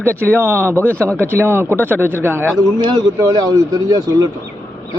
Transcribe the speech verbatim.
கட்சியிலையும் பகுஜன் சமாஜ் கட்சியிலையும் குற்றச்சாட்டு வச்சிருக்காங்க. அது உண்மையான குற்றவாளி அவருக்கு தெரிஞ்சா சொல்லட்டும்.